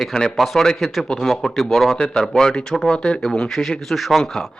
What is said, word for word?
এখানে পাসওয়ার্ডের ক্ষেত্রে প্রথম অক্ষরটি বড় হাতের, তারপর এটি ছোট হাতের এবং শেষে কিছু সংখ্যা